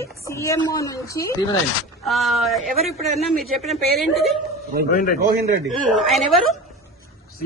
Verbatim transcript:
CMO నుంచి ఎవరు ఇప్పుడన్నా మీరు చెప్పిన పేరేంటిది? రోహిన్ రెడ్డి. ఆయన ఎవరు?